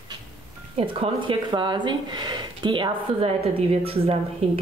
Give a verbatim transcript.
Jetzt kommt hier quasi die erste Seite, die wir zusammen häkeln.